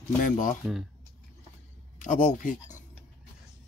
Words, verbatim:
แม่นบ่เอาบอกผิด